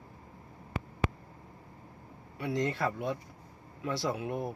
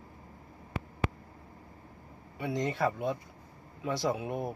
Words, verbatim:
วันนี้ขับรถมาส่งลูก